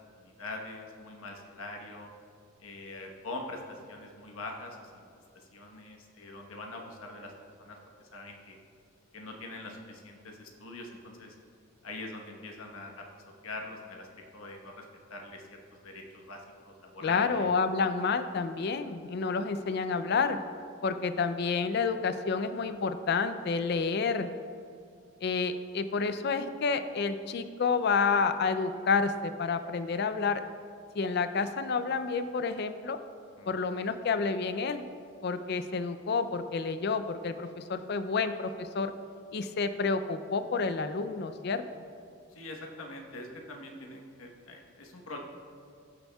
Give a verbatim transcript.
comunidades, muy mal salario, eh, con prestaciones muy bajas o sin prestaciones, eh, donde van a abusar de las personas porque saben que, que no tienen los suficientes estudios. Entonces ahí es donde empiezan a, a pisotearlos en el aspecto de no respetarles ciertos derechos básicos Claro, laborales. hablan mal también y no los enseñan a hablar, porque también la educación es muy importante, leer. Eh, y por eso es que el chico va a educarse para aprender a hablar. Si en la casa no hablan bien, por ejemplo, por lo menos que hable bien él, porque se educó, porque leyó, porque el profesor fue buen profesor y se preocupó por el alumno, ¿cierto? Sí, exactamente. Es que también tienen que, eh, es un pro-